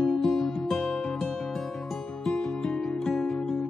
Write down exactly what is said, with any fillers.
(no speech)